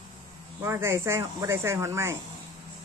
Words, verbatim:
บ่ได้ใส่บ่ได้ใส่หอนไม้